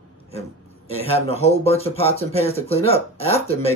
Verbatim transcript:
and, and having a whole bunch of pots and pans to clean up after making